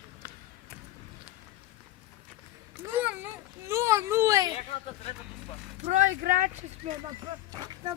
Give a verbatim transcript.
Ну, ну, ну, ну, проиграть на